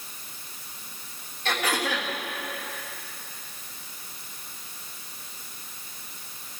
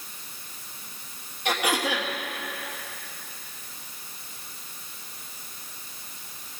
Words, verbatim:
(no speech)